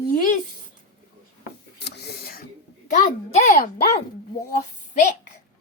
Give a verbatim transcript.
Yes. God damn, that was thick.